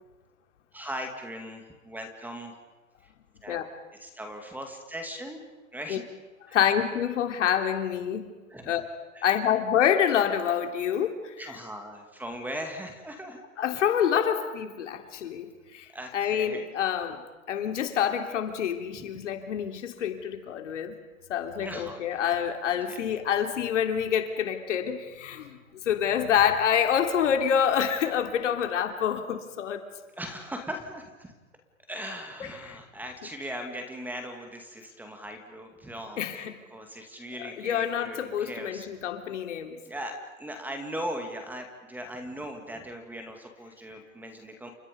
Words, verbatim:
Hi, Kiran. Welcome. So Yeah, this is our first session, right? it, thank you for having me. Uh, I have heard a lot about you Uh, from where? uh, from a lot of people, actually. I Okay. mean, um, I mean, just starting from J B, she was like, "Manish is great to record with." So I was like, "Okay, I'll, I'll see, I'll see when we get connected." So there's that. I also heard you're a bit of a rapper of sorts. Actually, I'm getting mad over this system, Hybro, um, because it's really You're create not uh, supposed to chaos. mention company names. Yeah, no, I know. Yeah, I, yeah, I know that uh, we are not supposed to mention the